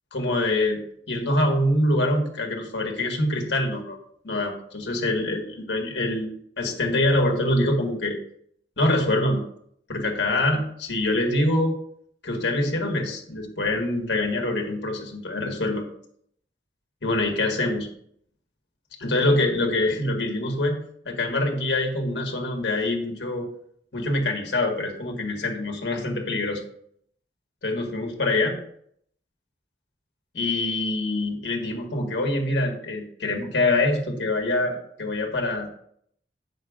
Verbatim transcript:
como de irnos a un lugar a que nos fabriquen eso en cristal, no, no, no damos. Entonces el, el, dueño- el asistente ahí de laboratorio nos dijo como que, no, resuélvanlo, porque acá si yo les digo que ustedes lo hicieron, les, les pueden regañar o abrir un proceso, entonces resuelvan. Y bueno, ¿y qué hacemos? Entonces lo que, lo que, lo que hicimos fue, acá en Barranquilla hay como una zona donde hay mucho, mucho mecanizado, pero es como que en el centro, una zona bastante peligrosa. Entonces nos fuimos para allá y, y les dijimos como que, oye, mira, eh, queremos que haga esto, que vaya, que vaya para,